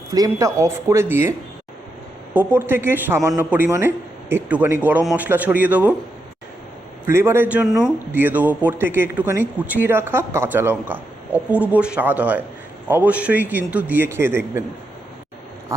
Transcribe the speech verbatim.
ফ্লেমটা অফ করে দিয়ে ওপর থেকে সামান্য পরিমাণে একটুখানি গরম মশলা ছড়িয়ে দেবো। ফ্লেভারের জন্য দিয়ে দেবো ওপর থেকে একটুখানি কুচিয়ে রাখা কাঁচা লঙ্কা। অপূর্ব স্বাদ হয়, অবশ্যই কিন্তু দিয়ে খেয়ে দেখবেন।